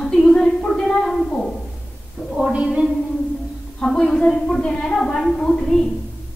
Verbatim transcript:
तो user input देना है हमको, तो ओड इवन हमको यूजर इनपुट देना है ना वन टू थ्री,